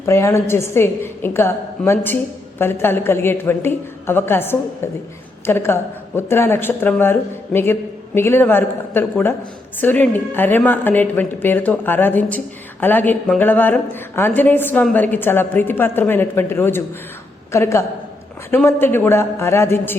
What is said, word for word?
ప్రయాణం చేస్తే ఇంకా మంచి ఫలితాలు కలిగేటువంటి అవకాశం ఉన్నది. కనుక ఉత్తరా నక్షత్రం వారు మిగి మిగిలిన వారు అందరూ కూడా సూర్యుడిని అర్యమ అనేటువంటి పేరుతో ఆరాధించి, అలాగే మంగళవారం ఆంజనేయ స్వామి వారికి చాలా ప్రీతిపాత్రమైనటువంటి రోజు కనుక హనుమంతుడిని కూడా ఆరాధించి